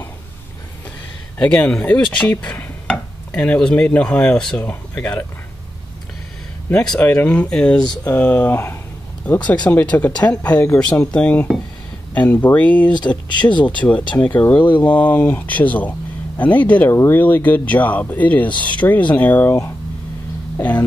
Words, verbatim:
Again, it was cheap, and it was made in Ohio, so I got it. Next item is, uh, it looks like somebody took a tent peg or something and brazed a chisel to it to make a really long chisel. And they did a really good job. It is straight as an arrow, and